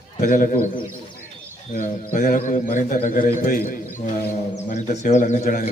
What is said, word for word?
ప్రజలకు ప్రజలకు మరింత దగ్గరైపోయి మరింత సేవలు అందించడానికి